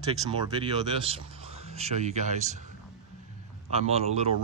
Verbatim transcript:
take some more video of this, show you guys. I'm on a little